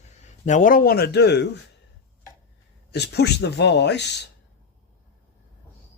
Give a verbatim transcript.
Now what I want to do is push the vise